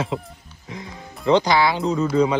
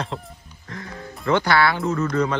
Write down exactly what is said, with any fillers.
รถทางดูดูเดินมา